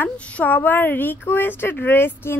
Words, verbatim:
সবার requested dress কিন্তু